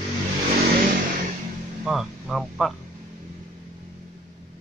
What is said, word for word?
Wah, nampak